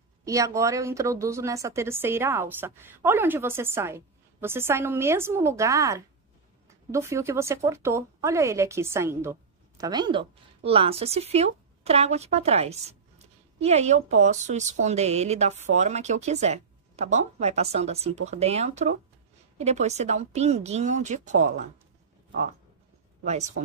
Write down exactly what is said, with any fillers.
E agora eu introduzo nessa terceira alça. Olha onde você sai. Você sai no mesmo lugar do fio que você cortou. Olha ele aqui saindo. Tá vendo? Laço esse fio, trago aqui pra trás. E aí, eu posso esconder ele da forma que eu quiser, tá bom? Vai passando assim por dentro. E depois você dá um pinguinho de cola. Ó, vai esconder.